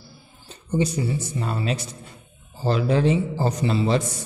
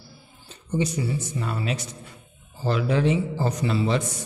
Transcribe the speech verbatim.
Okay students, now next ordering of numbers.